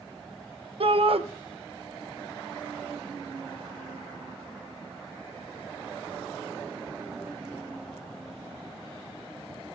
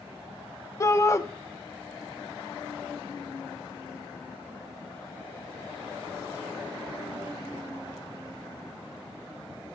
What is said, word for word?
Philip!